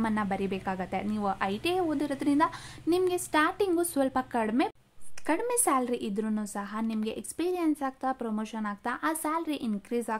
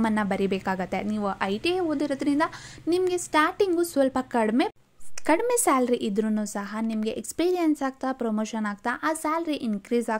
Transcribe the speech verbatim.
ಅನ್ನ ಬರಿಬೇಕಾಗತ್ತೆ. ನೀವು I T I ಓದಿರೋದ್ರಿಂದ ನಿಮಗೆ ಸ್ಟಾರ್ಟಿಂಗು ಸ್ವಲ್ಪ ಕಡಿಮೆ ಕಡಿಮೆ ಸ್ಯಾಲ್ರಿ ಇದ್ರೂ ಸಹ ನಿಮಗೆ ಎಕ್ಸ್ಪೀರಿಯೆನ್ಸ್ ಆಗ್ತಾ ಪ್ರಮೋಷನ್ ಆಗ್ತಾ ಆ ಸ್ಯಾಲ್ರಿ ಇನ್ಕ್ರೀಸ್ ಆಗ್ತಾ